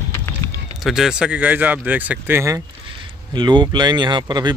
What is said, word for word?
तो जैसा कि गाइस आप देख सकते हैं लूप लाइन यहाँ पर अभी